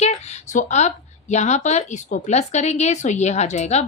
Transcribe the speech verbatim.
ठीक है। सो अब यहाँ पर इसको प्लस करेंगे, सो ये आ जाएगा